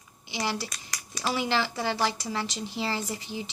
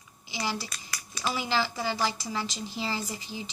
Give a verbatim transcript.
And the only note that I'd like to mention here is if you do